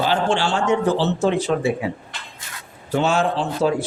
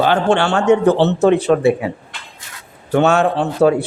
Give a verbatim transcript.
তারপর আমাদের যে অন্তর ঈশ্বর দেখেন, তোমার অন্তর